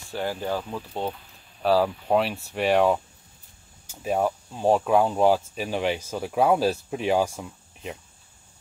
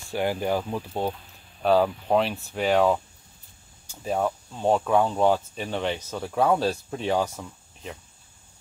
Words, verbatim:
and there are multiple um, points where there are more ground rods in the way. So the ground is pretty awesome here.